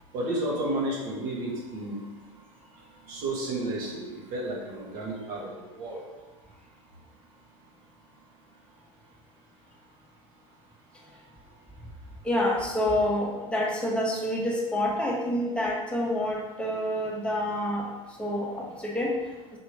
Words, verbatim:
But this author managed to weave it in so seamlessly. It felt like an organic part of the world. Yeah, so that's uh, the sweet spot. I think that's uh, what uh, the so obsidian